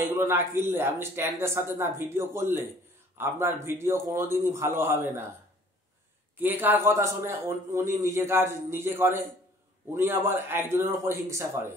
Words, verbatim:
এগুলো না কিনলে, আপনি স্ট্যান্ডের সাথে না ভিডিও করলে আপনার ভিডিও কোনোদিনই ভালো হবে না। কে কার কথা শুনে উনি নিজে কাজ নিজে করে, উনি আবার একজনের উপর হিংসা করে।